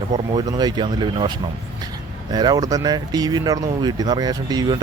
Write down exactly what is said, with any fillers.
പുറമെ പോയിട്ടൊന്നും കഴിക്കാമെന്നില്ല പിന്നെ ഭക്ഷണം. നേരെ അവിടെ തന്നെ ടി വി ഉണ്ട്. അവിടെ നിന്ന് വീട്ടിൽ നിന്ന് ഇറങ്ങിയ ശേഷം ടി വി